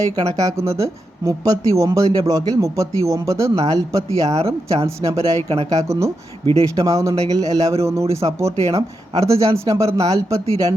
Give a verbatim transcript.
കണക്കാക്കുന്നത് മുപ്പത്തി ഒമ്പതിൻ്റെ ബ്ലോക്കിൽ മുപ്പത്തി ഒമ്പത് നാൽപ്പത്തി ആറും ചാൻസ് നമ്പറായി കണക്കാക്കുന്നു. വീഡിയോ ഇഷ്ടമാകുന്നുണ്ടെങ്കിൽ എല്ലാവരും ഒന്നുകൂടി സപ്പോർട്ട് ചെയ്യണം. അടുത്ത ചാൻസ് നമ്പർ നാൽപ്പത്തി രണ്ട്